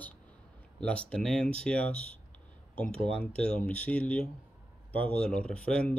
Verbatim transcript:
las tenencias, comprobante de domicilio, pago de los refrendos.